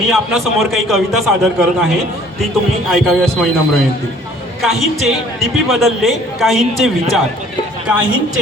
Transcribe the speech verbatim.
मी आपणासमोर काही कविता सादर करत आहे, ती तुम्ही ऐकाव्यास माझी नम्र विनंती. काहींचे डीपी बदलले, काहींचे विचार, काहींचे